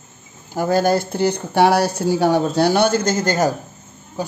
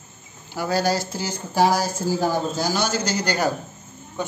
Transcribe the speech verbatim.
अब यसलाई यसरी यसको काँडा यसरी निकाल्नुपर्छ। यहाँ नजिकदेखि देखाऊ।